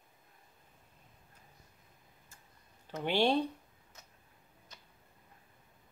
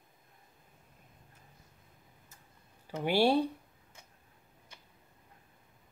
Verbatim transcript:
Tommy?